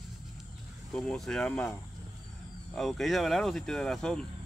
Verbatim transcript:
¿cómo se llama? Algo que dice Abelardo sí tiene razón.